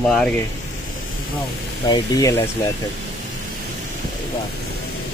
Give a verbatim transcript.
मार के by D L S method.